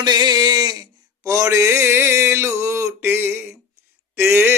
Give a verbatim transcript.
মনে পড়ে লুটে তে